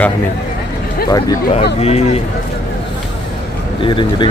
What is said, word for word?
Nih pagi-pagi iring-iring